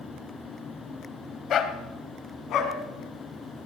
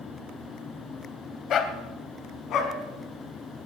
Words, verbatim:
(no speech)